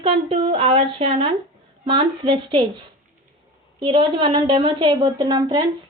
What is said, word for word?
Welcome to our channel moms wastage. ఈరోజు మనం demo చేయబోతున్నాం ఫ్రెండ్స్.